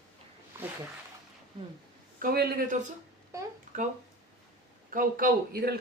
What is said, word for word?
okay ಹ್ಞೂ ಕವು ಎಲ್ಲಿದೆ ತೋರಿಸು ಕವು ಕವು ಕವು ಇದರಲ್ಲಿ